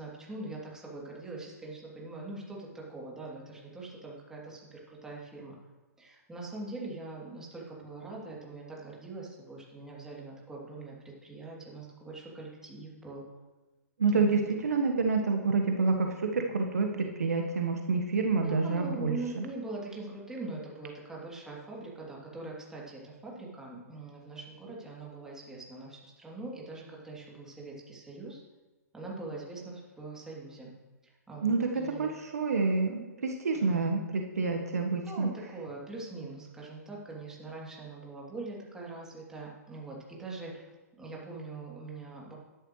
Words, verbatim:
А почему? Ну, я так собой гордилась. Сейчас, конечно, понимаю, ну, что тут такого, да, но это же не то, что там какая-то супер крутая фирма. На самом деле я настолько была рада этому, я так гордилась собой, что меня взяли на такое огромное предприятие, у нас такой большой коллектив был. Ну, так Вот. действительно, наверное, это в городе было как супер крутое предприятие, может, не фирма Ну, даже, а оно не, наз- больше. не было таким крутым, но это была такая большая фабрика, да, которая, кстати, эта фабрика м, в нашем городе, она была известна на всю страну, и даже когда еще был Советский Союз, она была известна в в Союзе. А Ну, вот, так это и большое, престижное предприятие ну, обычно. такое, плюс-минус, скажем так. Конечно, раньше она была более такая развитая. Вот. И даже я помню, у меня